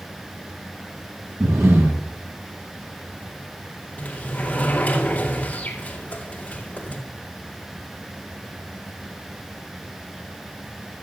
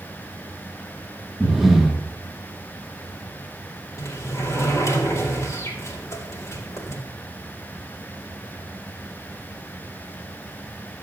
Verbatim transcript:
(no speech)